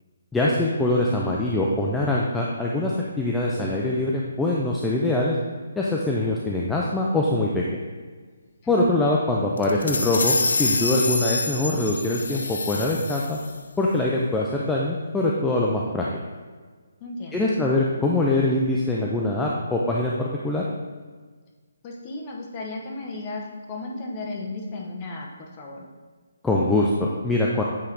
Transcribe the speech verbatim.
Ya si el color es amarillo o naranja, algunas actividades al aire libre pueden no ser ideales, ya sea si los niños tienen asma o son muy pequeños. Por otro lado, cuando aparece el rojo, sin duda alguna es mejor reducir el tiempo fuera de casa porque el aire puede hacer daño, sobre todo a los más frágiles. ¿Quieres Entiendo. saber cómo leer el índice en alguna app o página en particular? Pues sí, me gustaría que me digas cómo entender el índice en una app, por favor. Con gusto. Mira,